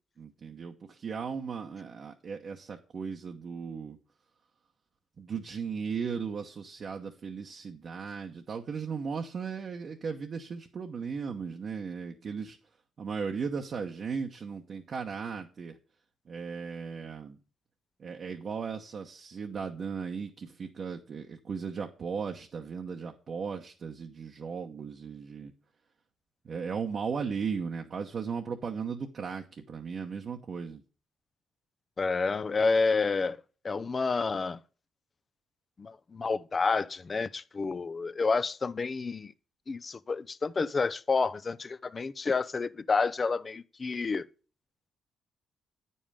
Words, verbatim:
Entendeu? Porque há uma é- essa coisa do, do dinheiro associado à felicidade e tal. O que eles não mostram é, é que a vida é cheia de problemas, né? É que eles, a maioria dessa gente não tem caráter. É, é, é igual essa cidadã aí que fica é, é coisa de aposta, venda de apostas e de jogos e de é, é o mal alheio, né? Quase fazer uma propaganda do crack. Para mim é a mesma coisa. É, é, é uma, uma maldade, né? Tipo, eu acho também isso de tantas as formas. Antigamente a celebridade ela meio que